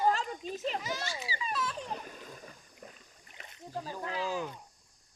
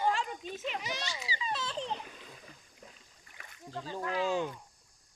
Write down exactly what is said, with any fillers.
Lúa